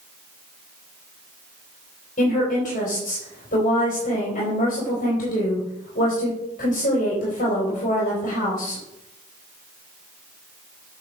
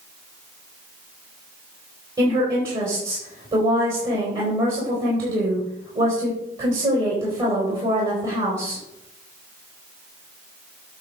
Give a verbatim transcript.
In her interests, the wise thing and merciful thing to do was to conciliate the fellow before I left the house.